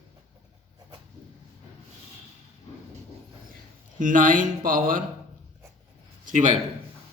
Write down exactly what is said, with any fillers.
nine power three by two